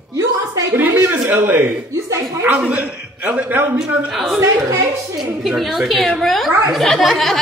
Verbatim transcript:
You on staycation? What do you mean it's L A? You staycation? I'm L A. That would mean I'm out. Staycation. Keep me on camera. Right.